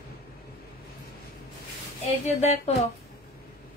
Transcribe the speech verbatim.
এই যে দেখো